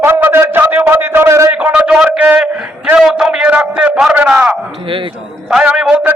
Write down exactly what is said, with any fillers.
বাংলাদেশ জাতীয়বাদী দলের এই গণজোয়ারকে কেউ দমিয়ে রাখতে পারবে না। তাই আমি বলতে